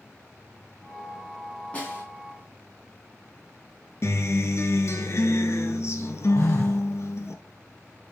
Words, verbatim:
(no speech)